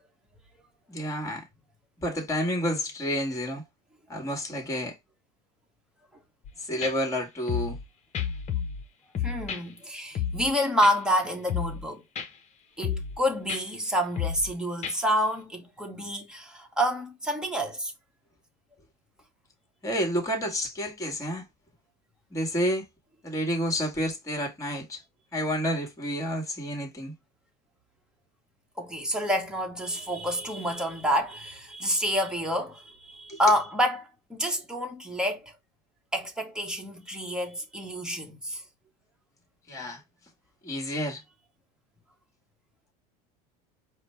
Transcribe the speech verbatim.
Yeah, but the timing was strange, you know, almost like a syllable or two. Hmm. We will mark that in the notebook. It could be some residual sound, it could be um, something else. Hey, look at that staircase, yeah? They say the lady ghost appears there at night. I wonder if we all see anything. Okay, so let's not just focus too much on that. Just stay aware. Uh, but just don't let expectation creates illusions. Yeah, easier.